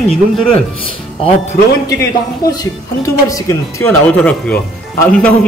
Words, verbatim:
이놈들은 아 브라운끼리도 한 번씩 한두 마리씩은 튀어나오더라고요. 안 나오는